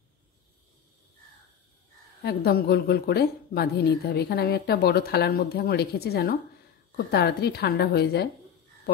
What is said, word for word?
একদম গোল গোল করে বাঁধিয়ে নিতে হবে। এখানে আমি একটা বড় থালার মধ্যে এখন রেখেছি যেন খুব তাড়াতাড়ি ঠান্ডা হয়ে যায়।